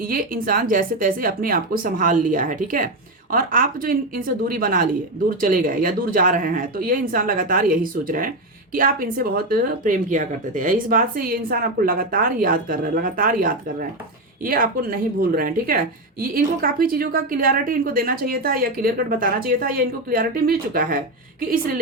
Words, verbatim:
ये इंसान जैसे तैसे अपने आप को संभाल लिया है, ठीक है, और आप जो इन इनसे दूरी बना लिए, दूर चले गए या दूर जा रहे हैं, तो ये इंसान लगातार यही सोच रहे हैं कि आप इनसे बहुत प्रेम किया करते थे। इस बात से ये इंसान आपको लगातार याद कर रहा है, लगातार याद कर रहा है, ये आपको नहीं भूल रहे हैं, ठीक है। ये इनको काफ़ी चीज़ों का क्लियरिटी इनको देना चाहिए था या क्लियर कट बताना चाहिए था, या इनको क्लियरिटी मिल चुका है कि इस